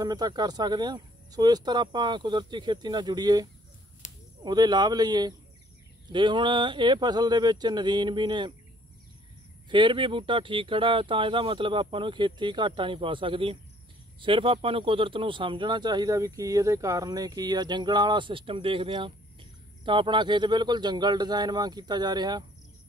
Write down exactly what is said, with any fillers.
समय तक कर सकते हैं। सो इस तरह आप कुदरती खेती नाल जुड़िए, उहदे लाभ लईए। जे हुण ये फसल दे विच नदीन भी ने, फिर भी बूटा ठीक खड़ा, तो इसदा मतलब आपां नूं खेती घाटा नहीं पा सकदी। सिर्फ आपां नूं कुदरत नूं समझना चाहिए भी की इहदे कारण ने की आ। जंगलां वाला सिस्टम देखदे आ तो अपना खेत बिल्कुल जंगल डिजाइन वांग कीता जा रहा।